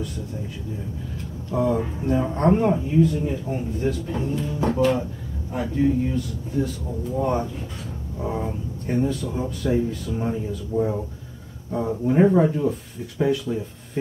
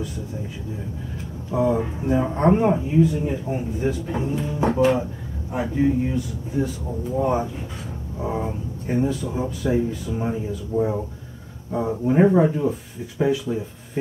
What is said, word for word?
The things you do. Uh, now I'm not using it on this painting, but I do use this a lot, um, and this will help save you some money as well. Uh, whenever I do, a, especially a